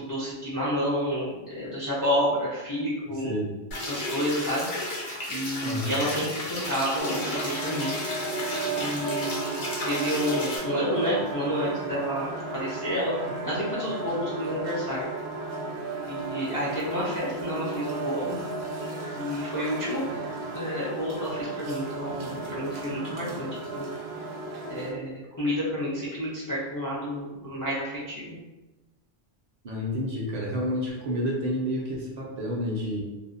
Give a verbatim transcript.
doce de mamão, eh, doce de abóbora, figo, Sei. essas coisas, sabe. E e ela Aham. sempre cozinhava alguma coisa pra mim. E teve um um ano, né, um ano antes dela falecer, ela ela sempre faz os bolos pro meu aniversário. E aí teve uma festa, né, ela fez um bolo, e foi o último, eh, bolo que ela fez pra mim, então pra mim foi muito marcante, assim. Eh, comida pra mim sempre me desperta um lado mais afetivo. Ah, entendi, cara. Realmente a comida tem meio que esse papel, né, de